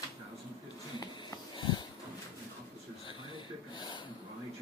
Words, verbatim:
two thousand fifteen.